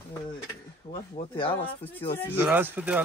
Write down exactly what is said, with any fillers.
Вот и Алла спустилась. Здравствуйте,